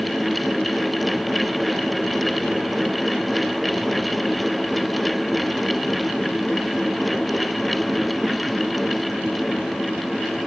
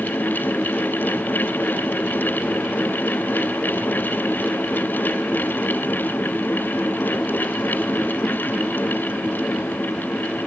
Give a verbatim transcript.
(no speech)